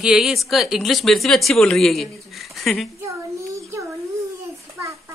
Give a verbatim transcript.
ये इसका इंग्लिश मेरे से भी अच्छी बोल रही है ये।